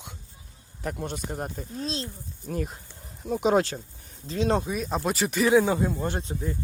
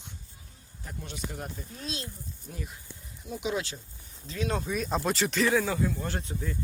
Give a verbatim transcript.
так можна сказати, ніг. ніг. Ну, коротше, дві ноги або чотири ноги можуть сюди